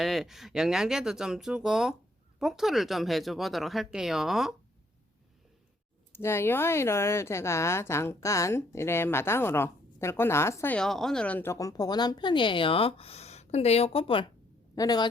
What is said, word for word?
영양제도 좀 주고 복토를 좀 해줘 보도록 할게요. 자, 이 아이를 제가 잠깐 이래 마당으로 데리고 나왔어요. 오늘은 조금 포근한 편이에요. 근데 요 꽃볼 이래가지고